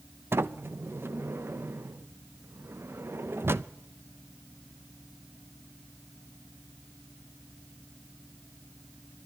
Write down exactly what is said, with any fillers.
(no speech)